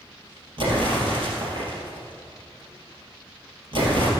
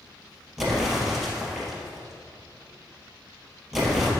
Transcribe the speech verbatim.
(no speech)